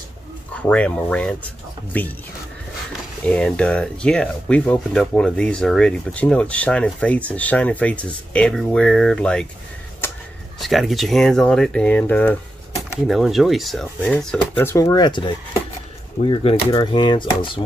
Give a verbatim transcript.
Cramorant V. And uh, yeah, we've opened up one of these already, but you know it's Shining Fates, and Shining Fates is everywhere. Like, just got to get your hands on it and uh, you know, enjoy yourself, man. So that's where we're at today. We are going to get our hands on some